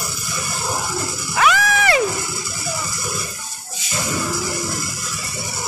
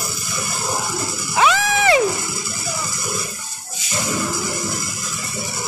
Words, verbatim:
Ay!